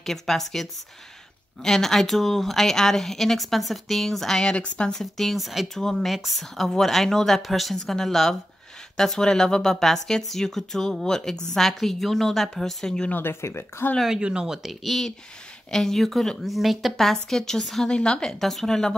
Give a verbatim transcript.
gift baskets. And I do, I add inexpensive things. I add expensive things. I do a mix of what I know that person's going to love. That's what I love about baskets. You could do what exactly you know that person. You know their favorite color. You know what they eat. And you could make the basket just how they love it. That's what I love